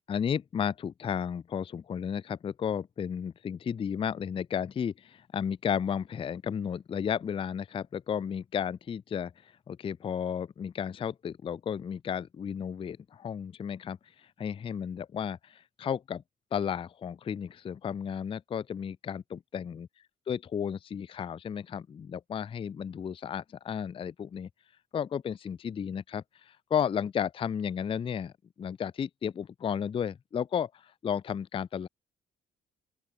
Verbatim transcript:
อันนี้มาถูกทางพอสมควรเลยนะครับแล้วก็เป็นสิ่งที่ดีมากเลยในการที่อ่ามีการวางแผนกำหนดระยะเวลานะครับแล้วก็มีการที่จะโอเคพอมีการเช่าตึกเราก็มีการรีโนเวตห้องใช่ไหมครับให้ให้มันแบบว่าเข้ากับตลาดของคลินิกเสริมความงามนะก็จะมีการตกแต่งด้วยโทนสีขาวใช่ไหมครับแบบว่าให้มันดูสะอาดสะอ้านอะไรพวกนี้ก็ก็เป็นสิ่งที่ดีนะครับ ก็หลังจากทำอย่างนั้นแล้วเนี่ยหลังจากที่เตรียมอุปกรณ์แล้วด้วยเราก็ลองทำการตลาด